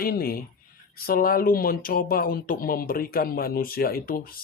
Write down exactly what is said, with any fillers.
ini selalu mencoba untuk memberikan manusia itu